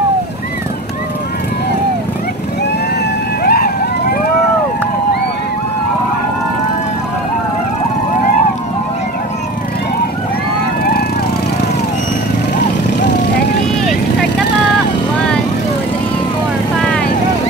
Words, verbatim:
Ready? Start na po. One, two, three, four, five.